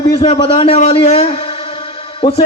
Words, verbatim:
बीच में बताने वाली है उसे